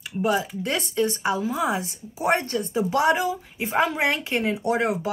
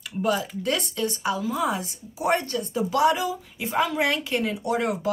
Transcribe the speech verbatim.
But this is almaz, gorgeous. The bottle, if I'm ranking in order of